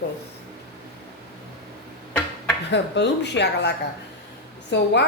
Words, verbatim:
Boom shakalaka. So why